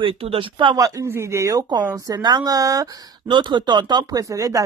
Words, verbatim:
et tout. Donc, je peux avoir une vidéo concernant euh, notre tonton préféré dans